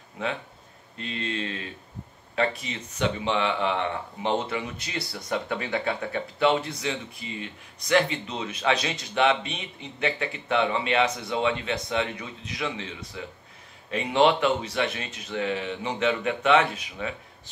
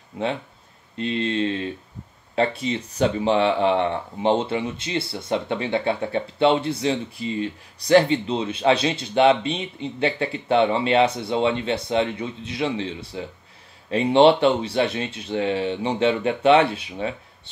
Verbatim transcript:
né? E aqui, sabe, uma, uma outra notícia, sabe, também da Carta Capital, dizendo que servidores, agentes da ABIN detectaram ameaças ao aniversário de oito de janeiro, certo? Em nota, os agentes é, não deram detalhes, né,